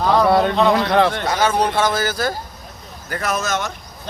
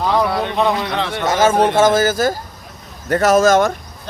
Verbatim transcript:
আর মন খারাপ হয়ে গেছে, টাকার মন খারাপ হয়ে গেছে। দেখা হবে আবার।